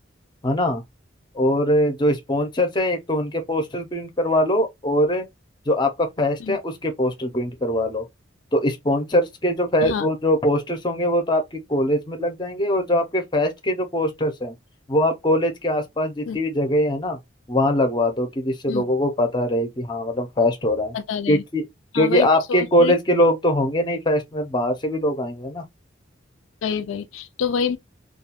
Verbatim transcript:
है ना। और जो स्पॉन्सर्स है, एक तो उनके पोस्टर प्रिंट करवा लो, और जो आपका फेस्ट है उसके पोस्टर प्रिंट करवा लो। तो स्पॉन्सर्स के जो फे, हाँ वो जो पोस्टर्स होंगे वो तो आपके कॉलेज में लग जाएंगे, और जो आपके फेस्ट के जो पोस्टर्स हैं वो आप कॉलेज के आसपास हम्म, जितनी भी जगह है ना वहां लगवा दो, कि जिससे हम्म, लोगों को पता रहे कि हाँ मतलब फेस्ट हो रहा है। बता रहे। क्योंकि हाँ क्योंकि वही मैं आपके सोच रही। कॉलेज के लोग तो होंगे नहीं फेस्ट में, बाहर से भी लोग आएंगे ना। वही वही तो वही